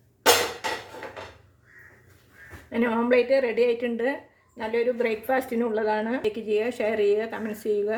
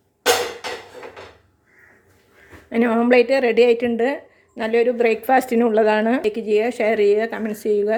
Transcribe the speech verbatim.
അങ്ങനെ omelette ready ആയിട്ടുണ്ട്. നല്ലൊരു ബ്രേക്ക്ഫാസ്റ്റിനുള്ളതാണ്. ലൈക്ക് ചെയ്യുക, ഷെയർ ചെയ്യുക, കമൻറ്റ്സ് ചെയ്യുക.